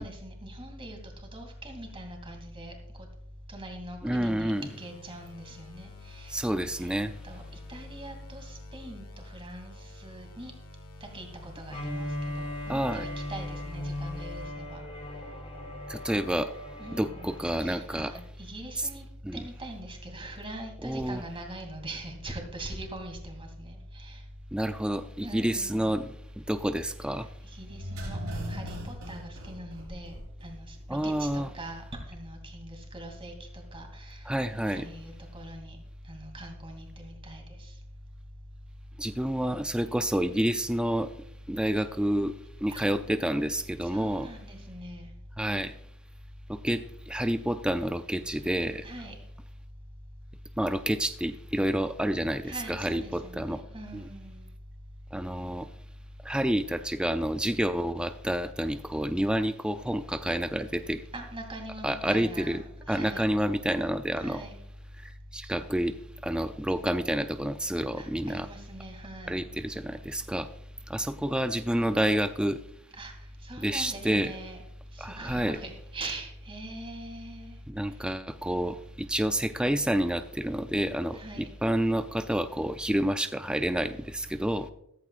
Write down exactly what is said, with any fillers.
そうですね、日本でいうと都道府県みたいな感じでこう隣の国に行けちゃうんですよね。うんうん、そうですね。イタリアとスペインとフランスにだけ行ったことがありますけど、あ行きたいですね、時間が許せば。例えばどこかなんか、うん、イギリスに行ってみたいんですけど、うん、フライト時間が長いのでちょっと尻込みしてますね。なるほど。イギリスのどこですか？イギリスのハリーポッターが好きなので、あのロケ地とかあのキングスクロス駅とか、はいはい、そういうところにあの観光に行ってみたいです。自分はそれこそイギリスの大学に通ってたんですけども、そうなんですね。はい、ロケハリーポッターのロケ地で、はい、まあロケ地っていろいろあるじゃないですか、はい、ハリーポッターも、うんうん、あのハリーたちがあの授業終わった後にこう庭にこう本抱えながら出てあ中庭あ歩いてるあ中庭みたいなので、あの、はい、四角いあの廊下みたいなところの通路をみんな歩いてるじゃないですか。 あ, す、ねはい、あそこが自分の大学でして、ね、はい、なんかこう一応世界遺産になっているので、あの、はい、一般の方はこう昼間しか入れないんですけど、